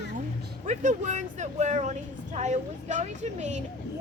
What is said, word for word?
with the wounds that were on his tail was going to mean